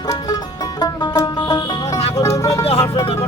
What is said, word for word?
নাগর দুর্গা দিয়ে হাসবে ব্যাপার